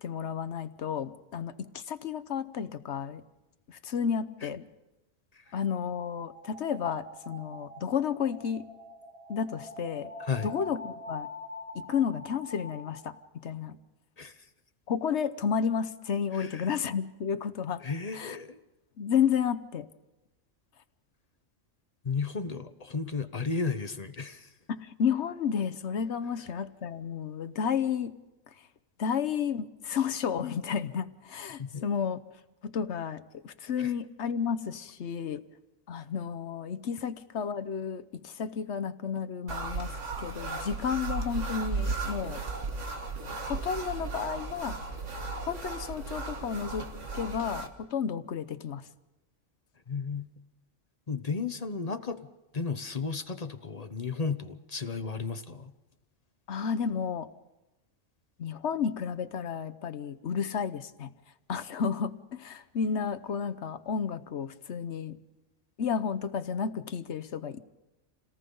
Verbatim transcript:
てもらわないと、あの、行き先が変わったりとか、普通にあって、あの、例えば、その、どこどこ行きだとして、はい。どこどこが行くのがキャンセルになりました、みたいな。ここで止まります。全員降りてくださいっていうことはえ全然あって。ー、日本では本当にありえないですね。日本でそれがもしあったらもう大、大訴訟みたいな、そのことが普通にありますし、あの、行き先変わる、行き先がなくなるもありますけど、時間も本当にもう、ほとんどの場合は、本当に早朝とかを除けば、ほとんど遅れてきます。えー電車の中での過ごし方とかは日本と違いはありますか？ああ、でも、日本に比べたらやっぱりうるさいですね。あの、みんなこうなんか音楽を普通にイヤホンとかじゃなく聞いてる人がい